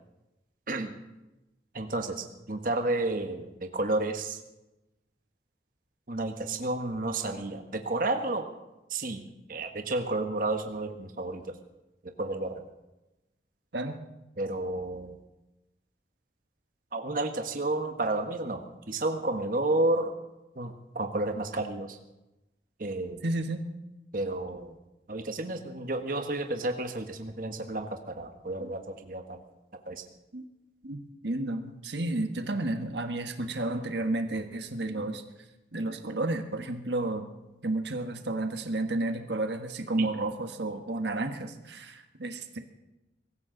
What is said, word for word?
Entonces, pintar de, de colores una habitación no sabía. ¿Decorarlo? Sí. Eh, De hecho, el color morado es uno de mis favoritos, después del verde. Claro. Pero a una habitación para dormir, no. Quizá un comedor un- con colores más cálidos. Eh, Sí, sí, sí. pero habitaciones, yo, yo soy de pensar que las habitaciones deben ser blancas para poder dar tranquilidad para la cabeza. Entiendo. Sí, yo también había escuchado anteriormente eso de los, de los colores. Por ejemplo, que muchos restaurantes solían tener colores así como rojos o, o naranjas. Este,